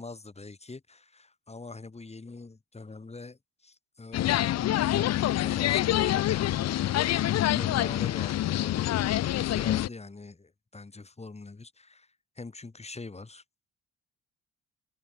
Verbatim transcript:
olmazdı belki. Ama hani bu yeni dönemde Yeah, yeah, I know. Seriously, have you ever tried to like? Uh, I think it's like. Yani bence Formula bir. Hem çünkü şey var.